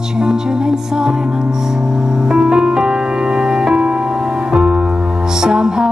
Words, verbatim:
Changing in silence. Somehow